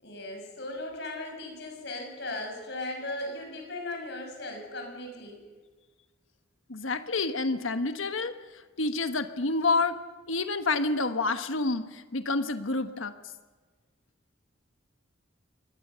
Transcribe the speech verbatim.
Yes, solo travel teaches self trust and uh, you depend on yourself completely. Exactly, and family travel teaches the teamwork. Even finding the washroom becomes a group task.